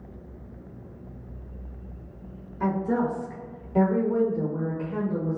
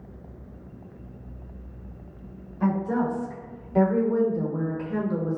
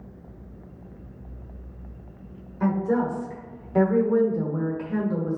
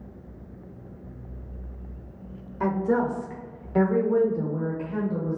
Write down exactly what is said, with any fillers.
At dusk, every window where a candle was